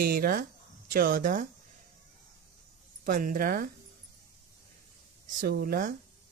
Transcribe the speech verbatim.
तेरह, चौदह, पंद्रह, सोलह,